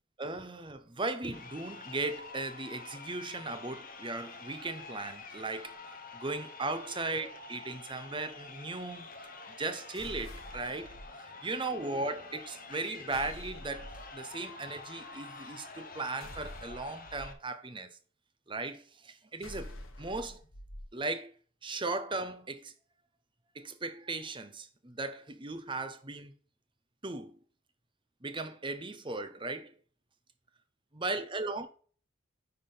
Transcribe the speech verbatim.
Uh, why we don't get uh, the execution about your weekend plan, like going outside, eating somewhere new, just chill it, right? You know what? It's very badly that the same energy is, is to plan for a long-term happiness, right? It is a most like short-term ex- expectations that you has been to become a default, right? While a long